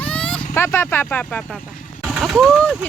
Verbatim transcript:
ป้าป้าป้าป้าป้าป้าป้าเอาคุณ